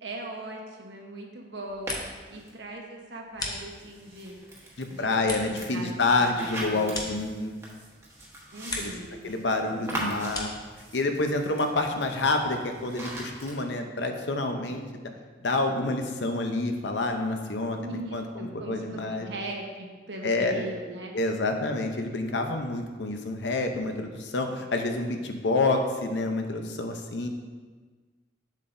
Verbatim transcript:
É ótimo, é muito bom e traz essa vibe, assim, de De praia, né, de fim de tarde, de luauzinho, aquele Uhum. aquele barulho do mar. E depois entra uma parte mais rápida, que é quando ele costuma, né, tradicionalmente da dar alguma lição ali, falar: "Ah, não nasci ontem, nem quando, Isso, como foi como se hoje, fosse um mas" rap pelo meio, É, né. exatamente, ele brincava muito com isso, um rap, uma introdução, às vezes um beatbox, né, uma introdução assim.